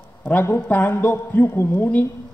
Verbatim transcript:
raggruppando più comuni